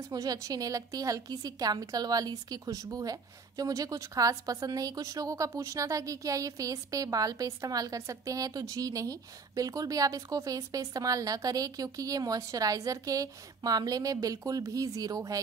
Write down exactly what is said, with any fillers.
मुझे अच्छी नहीं लगती, हल्की सी केमिकल वाली इसकी खुशबू है जो मुझे कुछ खास पसंद नहीं। कुछ लोगों का पूछना था कि क्या ये फेस पे बाल पे इस्तेमाल कर सकते हैं, तो जी नहीं, बिल्कुल भी आप इसको फेस पे इस्तेमाल ना करें क्योंकि ये मॉइस्चराइज़र के मामले में बिल्कुल भी ज़ीरो है।